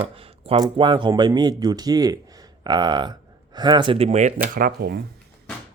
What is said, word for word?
ความกว้างของใบมีดอยู่ที่ห้าเซนติเมตรนะครับผม